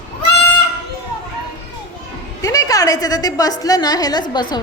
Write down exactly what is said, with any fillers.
ते नाही काढायचं तर ते बसलं ना ह्यालाच बसव.